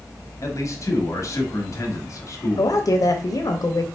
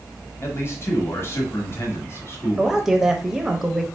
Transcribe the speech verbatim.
At least two are superintendents of schools. Oh, I'll do that for you, Uncle Rick.